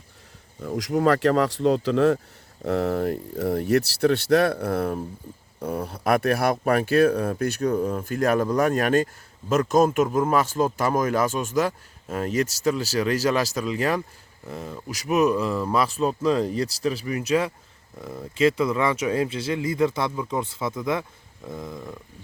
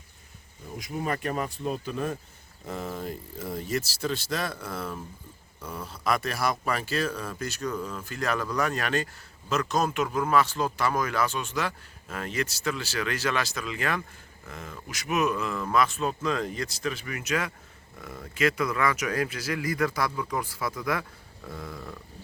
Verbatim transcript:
Ushbu makka mahsulotini yetishtirishda A T Xalq banki Peshku filiali bilan, ya'ni bir kontur, bir mahsulot tamoyili asosida yetishtirilishi rejalashtirilgan. Ushbu mahsulotni yetishtirish bo'yicha Kettle Rancho M C J lider tadbirkor sifatida